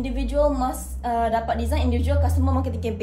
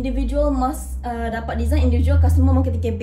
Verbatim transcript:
Individual must uh, dapat design individual customer marketing campaign.